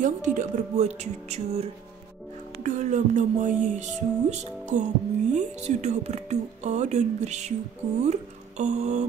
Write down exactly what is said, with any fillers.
yang tidak berbuat jujur. Dalam nama Yesus, kami sudah berdoa dan bersyukur. Amin.